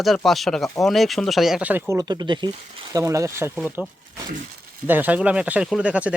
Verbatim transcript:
হাজার পাঁচশো টাকা। অনেক সুন্দর শাড়ি। একটা শাড়ি খুলো তো একটু দেখি কেমন লাগে। শাড়ি খুলো তো, দেখেন শাড়িগুলো আমি একটা শাড়ি খুলে দেখাচ্ছি।